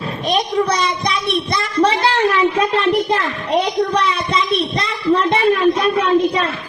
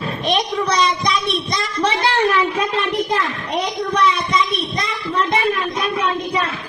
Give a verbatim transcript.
एक रुपया चांदीचा मदन संक्रांतीचा एक रुपया चांदीचा मदन संक्रांतीचा